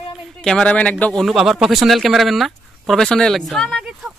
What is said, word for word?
cameraman একদম অনুপ আমার professional cameraman না প্রফেশনাল একদম